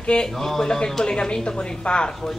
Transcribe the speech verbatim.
che no, di quello no, che è il collegamento no, con il parco.